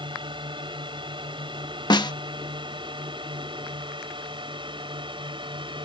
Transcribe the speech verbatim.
(no speech)